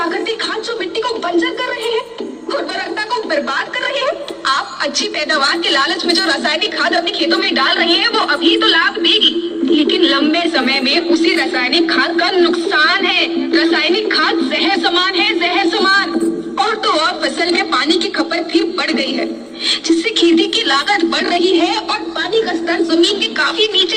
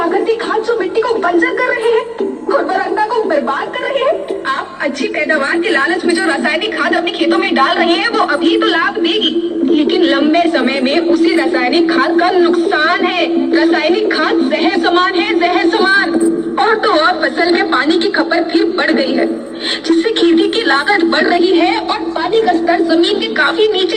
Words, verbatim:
प्राकृतिक खाद जो मिट्टी को बंजर कर रहे हैं, उर्वरकता को बर्बाद कर रहे हैं। आप अच्छी पैदावार के लालच में जो रासायनिक खाद अपने खेतों में डाल रहे हैं वो अभी तो लाभ देगी, लेकिन लंबे समय में उसी रासायनिक खाद का नुकसान है। रासायनिक खाद जहर समान है, जहर समान। और तो और फसल में पानी की खपत भी बढ़ गई है, जिससे खेती की लागत बढ़ रही है और पानी का स्तर जमीन के काफी नीचे